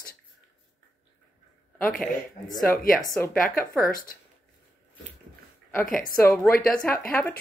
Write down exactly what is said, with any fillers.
Okay, okay so yeah, so back up first. Okay, so Roy does ha have a